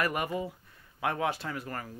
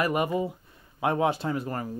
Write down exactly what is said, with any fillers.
high level, my watch time is going